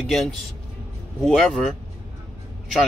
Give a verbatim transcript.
against whoever trying